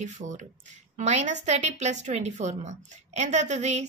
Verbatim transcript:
twenty-four. Minus thirty plus twenty-four ma. End of the